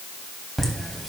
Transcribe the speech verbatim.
(no speech)